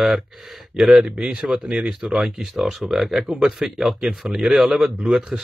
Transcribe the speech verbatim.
werk. Here, die mense wat in die restaurantjies daar so werk, ek kom bid vir elkeen van hulle. Here, hulle wat blootgestel